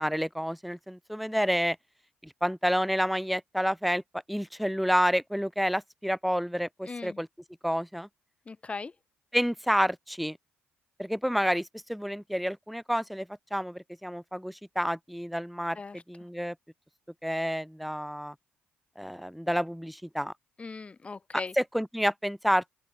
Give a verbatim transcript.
fare le cose, nel senso vedere il pantalone, la maglietta, la felpa, il cellulare, quello che è l'aspirapolvere, può essere Mh. qualsiasi cosa Okay. pensarci, perché poi magari spesso e volentieri alcune cose le facciamo perché siamo fagocitati dal Certo. marketing piuttosto che da ehm, dalla pubblicità. Mh, Ma okay. se continui a pensar